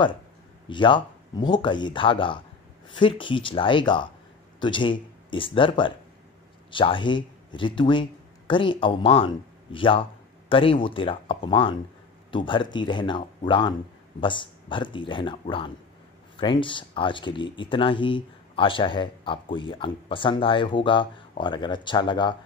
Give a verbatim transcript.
पर या मोह का ये धागा फिर खींच लाएगा तुझे इस दर पर। चाहे ऋतुएं करें अवमान या करें वो तेरा अपमान, तू भरती रहना उड़ान, बस भरती रहना उड़ान। फ्रेंड्स, आज के लिए इतना ही। आशा है आपको ये अंक पसंद आए होगा और अगर अच्छा लगा